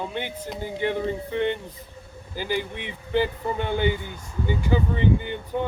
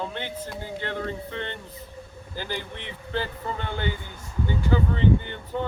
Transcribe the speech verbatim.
Our mates and then gathering ferns, and they weaved back from Our Ladies, and then covering the entire